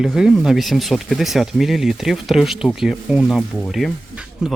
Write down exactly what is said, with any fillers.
На вісімсот п'ятдесят мілілітрів, три штуки у наборі.